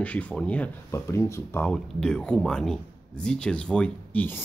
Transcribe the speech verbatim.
șifonier pe prințul Paul de Rumanii. Ziceți voi is.